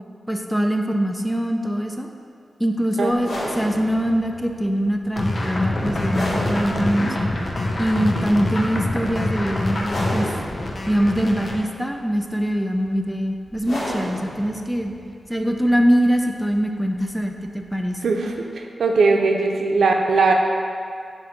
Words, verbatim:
pues toda la información, todo eso. Incluso eh, se hace una banda que tiene una trayectoria pues de más de cuarenta años y también tiene historias de, pues, digamos, del bajista, una historia de vida muy de, es muy chévere, o sea, tienes que, si algo tú la miras y todo y me cuentas a ver qué te parece. Ok, ok, sí, la, la